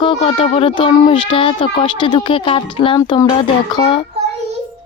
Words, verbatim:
দেখো কত বড় তরমুজটা, এত কষ্টে দুঃখে কাটলাম, তোমরাও দেখো।